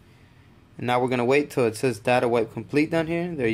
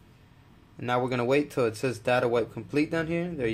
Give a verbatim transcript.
And now we're going to wait till it says data wipe complete down here. There you